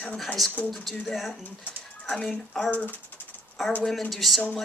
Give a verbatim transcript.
Town High School to do that. And I mean, our our women do so much.